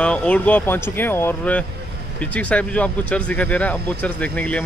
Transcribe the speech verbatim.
old Goa पहुंच चुके हैं और पीछे की साइड में जो आपको चर्च दिखाई दे रहा है, अब वो चर्च देखने के लिए